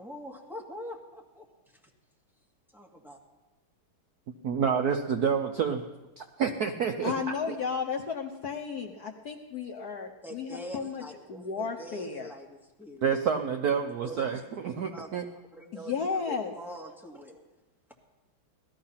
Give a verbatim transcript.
Oh, talk about it. No, that's the devil too. I know, y'all. That's what I'm saying. I think we are. They we have so much like warfare. Like that's something the devil will say. Yes. On to it.